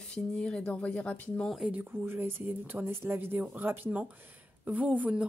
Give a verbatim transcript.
finir et d'envoyer rapidement et du coup je vais essayer de tourner la vidéo rapidement. Vous, vous ne